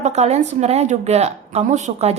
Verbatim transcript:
Apa kalian sebenarnya juga kamu suka